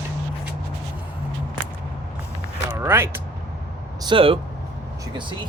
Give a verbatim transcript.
All right. So, as you can see,